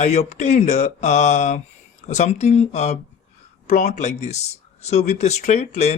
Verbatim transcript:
I obtained uh, something uh, plot like this. So with a straight line